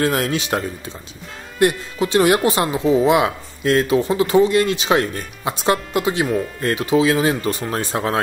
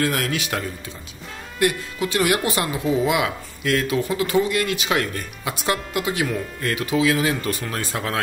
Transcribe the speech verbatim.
れないようにしてあげるって感じで、こっちのヤコさんの方は、えっと、ほんと陶芸に近いよね。扱った時も、えっと、陶芸の粘土とそんなに差がない。